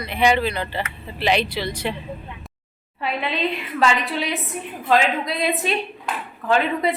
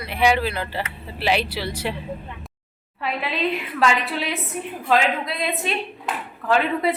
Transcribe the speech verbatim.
হেয়ারবেন ওটা লাইট চলছে। ফাইনালি বাড়ি চলে এসেছি, ঘরে ঢুকে গেছি। ঘরে ঢুকে